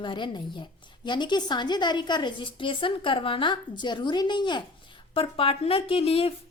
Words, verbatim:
अनिवार्य नहीं है। यानी कि साझेदारी का रजिस्ट्रेशन करवाना जरूरी नहीं है, पर पार्टनर के लिए